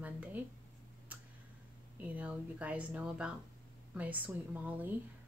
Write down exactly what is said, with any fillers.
Monday. You know, you guys know about my sweet Molly.